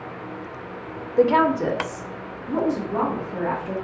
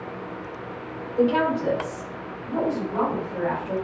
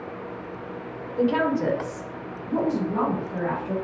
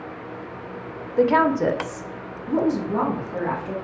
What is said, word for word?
The Countess. What was wrong with her after